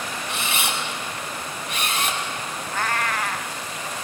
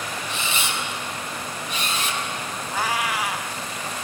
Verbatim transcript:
(no speech)